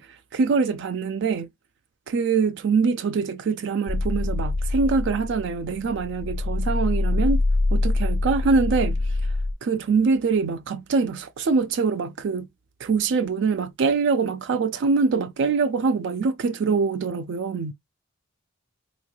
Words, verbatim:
그걸 이제 봤는데 그 좀비 저도 이제 그 드라마를 보면서 막 생각을 하잖아요. 내가 만약에 저 상황이라면 어떻게 할까 하는데 그 좀비들이 막 갑자기 막 속수무책으로 막 그 교실 문을 막 깨려고 막 하고 창문도 막 깨려고 하고 막 이렇게 들어오더라고요.